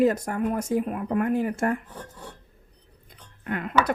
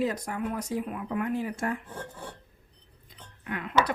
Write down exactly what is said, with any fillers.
เลียดสามหัวสี่หัวประมาณนี้นะจ๊ะอ่าเขาจะ